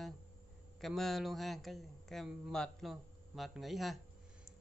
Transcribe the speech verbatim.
cái mơ luôn ha, cái cái mệt luôn, mệt nghỉ ha.